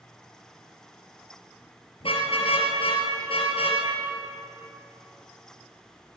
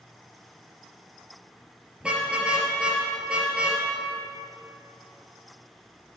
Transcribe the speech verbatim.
(no speech)